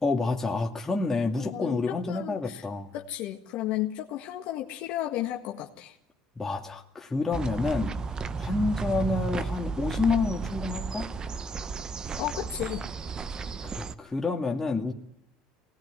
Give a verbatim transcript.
어, 맞아. 아, 그렇네. 무조건 그거 우리 조금, 환전해가야겠다. 그치. 그러면 조금 현금이 필요하긴 할 것 같아. 맞아. 그러면은 환전을 한 오십만 원은 충분할까? 어, 그치. 그래. 그러면은